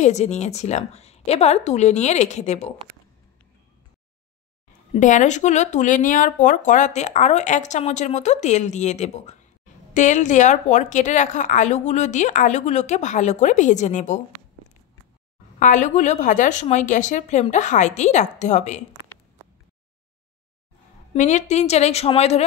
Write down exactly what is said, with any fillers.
ভেজে নিয়েছিলাম। এবার তুলে নিয়ে রেখে দেব। ঢ্যাঁড়সগুলো তুলে নেওয়ার পর কড়াতে আরও এক চামচের মতো তেল দিয়ে দেব। তেল দেওয়ার পর কেটে রাখা আলুগুলো দিয়ে আলুগুলোকে ভালো করে ভেজে নেব। আলুগুলো ভাজার সময় গ্যাসের ফ্লেমটা হাইতেই রাখতে হবে। মিনিট তিন চারেক সময় ধরে